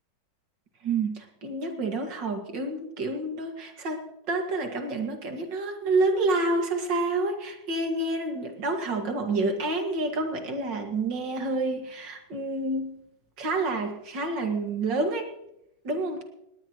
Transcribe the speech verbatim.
Ừm, cái nhắc về đấu thầu, kiểu kiểu, nó sao tớ tớ lại cảm nhận nó cảm giác nó nó lớn lao sao sao ấy, nghe nghe d đấu thầu cả một dự án nghe có vẻ là nghe hơi, ừm, khá là khá là lớn ấy, đúng hông?